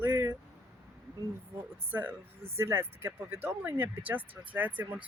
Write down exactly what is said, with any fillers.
З'явилось таке повідомлення під час трансляції мультфільму.